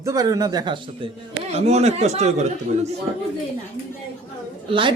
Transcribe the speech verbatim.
বুঝতে পারবে না দেখার সাথে আমি অনেক কষ্ট করে করতে পেরেছি। লাইভ